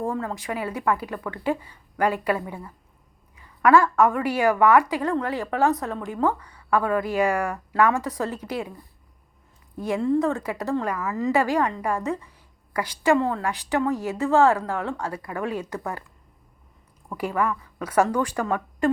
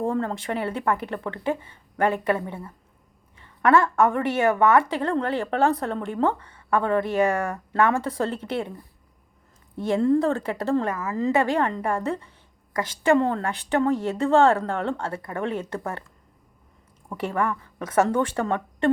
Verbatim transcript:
ஓம் நமக்கு சிவனை எழுதி பாக்கெட்டில் போட்டுட்டு வேலைக்கு கிளம்பிடுங்க. ஆனால் அவருடைய வார்த்தைகளை உங்களால் எப்போல்லாம் சொல்ல முடியுமோ அவருடைய நாமத்தை சொல்லிக்கிட்டே இருங்க. எந்த ஒரு கெட்டதும் உங்களை அண்டவே அண்டாது. கஷ்டமோ நஷ்டமோ எதுவாக இருந்தாலும் அது கடவுள் ஏற்றுப்பார். ஓகேவா? உங்களுக்கு சந்தோஷத்தை மட்டும்